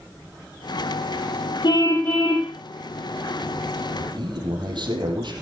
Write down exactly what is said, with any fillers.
When I say I wish